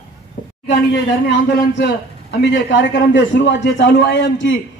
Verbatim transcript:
ठिकाणी जे धरणे आंदोलनचं आम्ही जे कार्यक्रम जे सुरुवात जे चालू आहे आमची